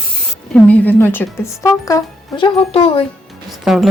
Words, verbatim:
І мій віночок підставка вже готовий. Ставлю